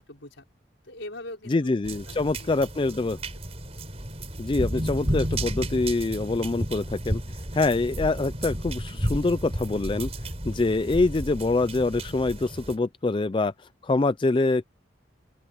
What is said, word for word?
একটু বুঝান। তো এভাবেও জি, কিন্তু জি, জি। চমৎকার আপনি হয়তোবা জি, আপনি চমৎকার একটা পদ্ধতি অবলম্বন করে থাকেন। হ্যাঁ, এ আ আরেকটা খুব সু সুন্দর কথা বললেন যে, এই যে, যে, বড়রা যে, অনেক সময় ইতস্তত বোধ করে বা ক্ষমা চেলে